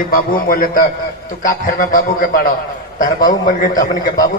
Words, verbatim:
बाबू बोले तो तू का फेर में बाबू के बड़ा तार बाबू बन गए तो हमन के बाबू